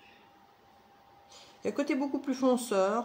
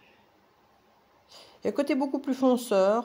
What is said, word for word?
Et un côté beaucoup plus fonceur.